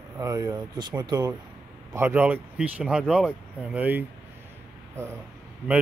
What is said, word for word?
I uh, just went to hydraulic, Houston Hydraulic, and they uh,